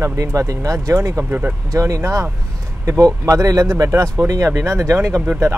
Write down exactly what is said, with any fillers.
அப்படின்னு பார்த்தீங்கன்னா journey computer. ஜேர்னினா இப்போது மதுரையிலேருந்து மெட்ராஸ் போகிறீங்க அப்படின்னா அந்த ஜேர்னி கம்ப்யூட்டர்